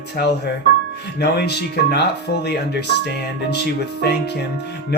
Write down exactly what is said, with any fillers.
tell her, knowing she could not fully understand, and she would thank him,